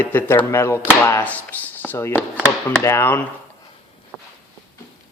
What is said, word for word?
that they're metal clasps, so you'll clip them down